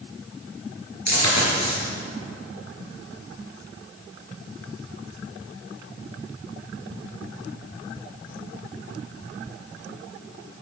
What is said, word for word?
(no speech)